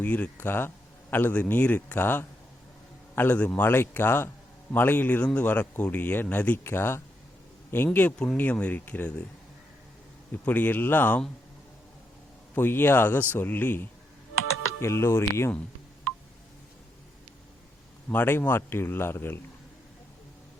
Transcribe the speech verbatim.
உயிருக்கா அல்லது நீருக்கா அல்லது மலைக்கா, மலையிலிருந்து வரக்கூடிய நதிக்கா, எங்கே புண்ணியம் இருக்கிறது? இப்படியெல்லாம் பொய்யாக சொல்லி எல்லோரையும் மடைமாற்றியுள்ளார்கள்.